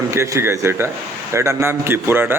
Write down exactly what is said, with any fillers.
কে শিখাইছে এটা? এটার নাম কি পুরাটা?